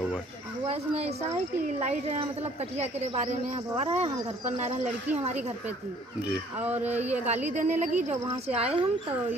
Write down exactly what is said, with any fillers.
हुआ इसमें ऐसा है कि लाइट मतलब कटिया के बारे में हुआ रहा है, हम घर पर ना रहे, लड़की हमारी घर पे थी जी, और ये गाली देने लगी। जब वहाँ से आए हम तो